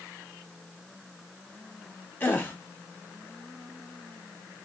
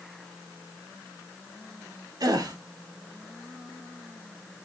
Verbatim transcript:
Ugh.